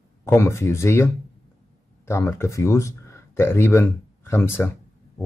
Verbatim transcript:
مقاومة فيوزية تعمل كفيوز تقريبا خمسة